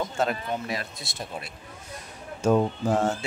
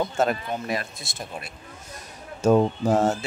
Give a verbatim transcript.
তারা কম নেওয়ার চেষ্টা করে। তো